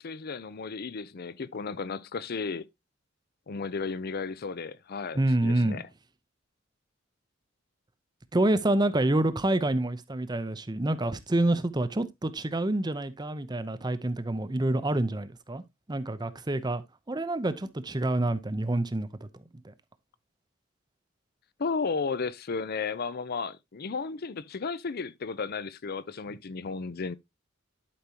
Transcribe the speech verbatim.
生時代の思い出いいですね。結構なんか懐かしい思い出が蘇りそうで、はい、うん好きですうん。ね。京平さんなんかいろいろ海外にも行ってたみたいだし、なんか普通の人とはちょっと違うんじゃないかみたいな体験とかもいろいろあるんじゃないですか？なんか学生が、あれなんかちょっと違うなみたいな、日本人の方と、みたいな。そうですね。まあまあまあ、日本人と違いすぎるってことはないですけど、私も一日本人